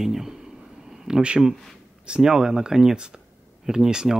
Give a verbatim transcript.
В общем, снял я наконец-то. Вернее, снял